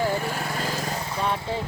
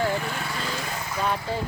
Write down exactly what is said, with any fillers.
वाट